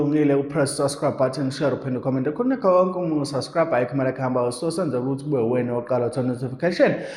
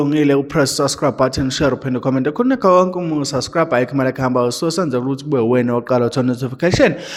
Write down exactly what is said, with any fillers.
Ungile upress subscribe button, share uphinde comment khona ka wonke umuntu subscribe ayikho mara khamba usosenza ukuthi kube wena oqala uthola notification